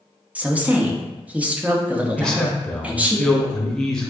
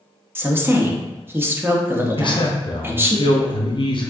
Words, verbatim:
So saying, he stroked the little dove, Exactly, and she feel an ease